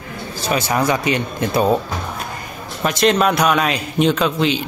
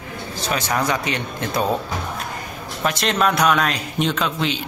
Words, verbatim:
soi sáng ra tiên tiền tổ. Và trên bàn thờ này như các vị